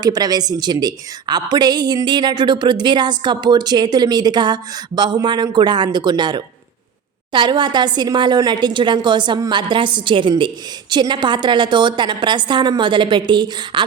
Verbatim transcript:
ప్రవేశించింది. అప్పుడే హిందీ నటుడు పృథ్వీరాజ్ కపూర్ చేతుల మీదుగా బహుమానం కూడా అందుకున్నారు. తరువాత సినిమాలో నటించడం కోసం మద్రాసు చేరింది. చిన్న పాత్రలతో తన ప్రస్థానం మొదలుపెట్టి